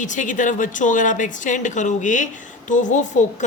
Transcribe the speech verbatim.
पीछे की तरफ बच्चों अगर आप एक्सटेंड करोगे तो वो फोकस